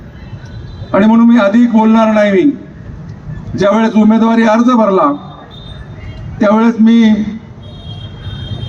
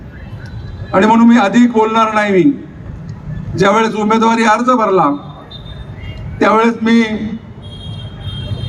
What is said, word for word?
आणि म्हणून मी अधिक बोलणार नाही. मी ज्यावेळेस उमेदवारी अर्ज भरला त्यावेळेस मी